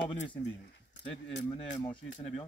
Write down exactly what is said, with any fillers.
ما بنویسیم بیایید. زید من ماشین سن بیام.